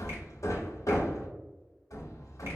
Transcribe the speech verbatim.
(no speech)